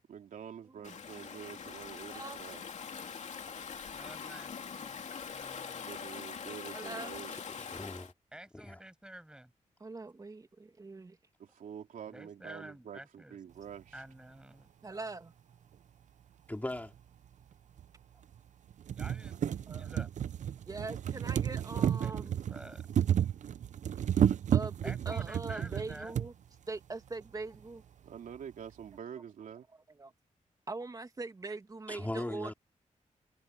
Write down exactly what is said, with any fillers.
McDonald's bro, it's so good. Hello? Ask them what they're serving. Hold up, wait, wait, wait. The full clock of McDonald's breakfast be rushed. I know. Hello? Goodbye. Yeah, can I get, um, uh, uh, uh, uh bagel, steak, a steak bagel? I know they got some burgers left. I want my steak bagel made the order.